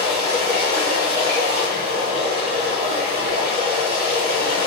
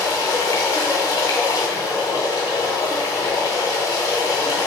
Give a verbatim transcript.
(no speech)